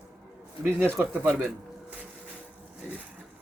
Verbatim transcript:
Business করতে পারবেন।